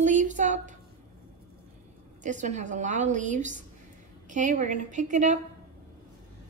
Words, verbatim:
leaves up. This one has a lot of leaves. Okay, we're gonna pick it up